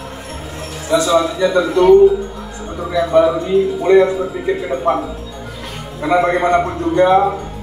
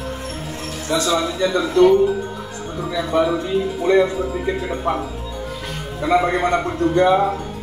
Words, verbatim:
Dan selanjutnya tentu sebetulnya yang baru ini mulai harus berpikir ke depan, karena bagaimanapun juga